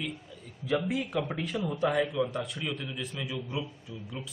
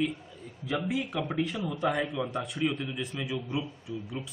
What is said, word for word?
जब भी कंपटीशन होता है कि अंताक्षरी होती है तो जिसमें जो ग्रुप जो ग्रुप्स